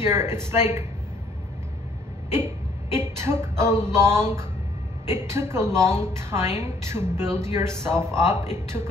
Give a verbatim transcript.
Here, it's like, it, it took a long, it took a long time to build yourself up. It took